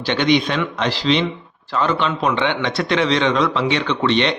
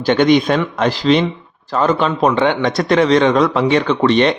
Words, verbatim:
ஜெகதீசன், அஸ்வின், ஷாருக்கான் போன்ற நட்சத்திர வீரர்கள் பங்கேற்கக்கூடிய